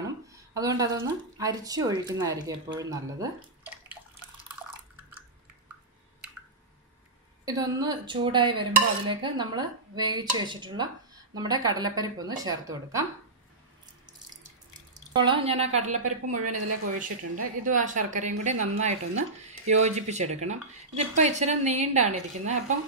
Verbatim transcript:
അതുകൊണ്ട് അതൊന്ന് അരിച്ചു ഒഴിക്കുന്നതായിരിക്കും എപ്പോഴും നല്ലത്. ഇതൊന്ന് ചൂടായി വരുമ്പോൾ അതിലേക്ക് നമ്മൾ വേവിച്ച് വെച്ചിട്ടുള്ള നമ്മുടെ കടലപ്പരിപ്പ് ഒന്ന് ചേർത്ത് കൊടുക്കാം. അപ്പോൾ ഞാൻ ആ കടലപ്പരിപ്പ് മുഴുവൻ ഇതിലേക്ക് ഒഴിച്ചിട്ടുണ്ട്. ഇതും ആ ശർക്കരയും കൂടി നന്നായിട്ടൊന്ന് യോജിപ്പിച്ചെടുക്കണം. ഇതിപ്പോൾ ഇച്ചിരി നീണ്ടാണ് ഇരിക്കുന്നത്. അപ്പം